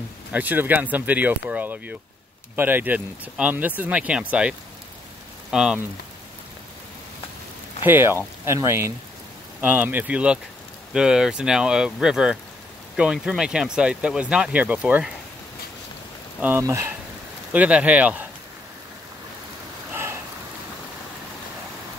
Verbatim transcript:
I should have gotten some video for all of you, but I didn't. Um, this is my campsite. Um, hail and rain. Um, if you look, there's now a river going through my campsite that was not here before. Um, look at that hail.